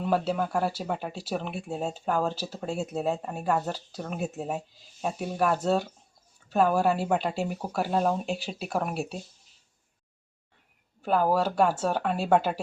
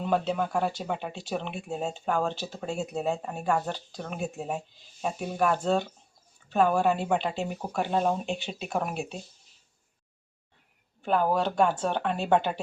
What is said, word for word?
मध्यम आकाराचे बटाटे चिरून घेतलेले आहेत, फ्लावरचे तुकडे घेतलेले आहेत आणि गाजर चिरून घेतलेला आहे. यातील गाजर, फ्लावर आणि बटाटे मी कुकरला लावून एक शिट्टी करून घेते. फ्लावर, गाजर आणि बटाटे